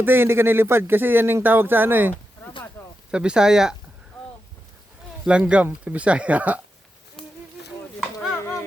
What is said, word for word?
Hindi ka nilipad kasi yan yung tawag sa ano eh. Sa Bisaya. Langgam sa Bisaya.